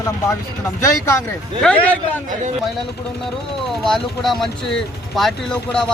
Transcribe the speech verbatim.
భావిస్తున్నాం. జై కాంగ్రెస్. మహిళలు కూడా ఉన్నారు, వాళ్ళు కూడా మంచి పార్టీలో కూడా